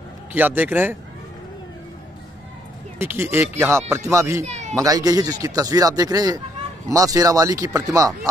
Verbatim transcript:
कि आप देख रहे हैं कि एक यहाँ प्रतिमा भी मंगाई गई है, जिसकी तस्वीर आप देख रहे हैं। माँ शेरावाली की प्रतिमा